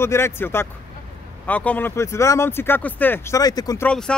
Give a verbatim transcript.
Direkcija, ili tako? A komunalna policija. Dobra, momci, kako ste? Šta radite, kontrolu sa